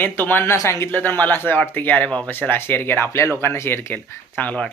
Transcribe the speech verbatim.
मी तुम्हाला सांगितलं तर मला असं वाटतं की अरे बाबा चला शेअर केलं, आपल्या लोकांना शेअर केलं चांगलं वाटतं.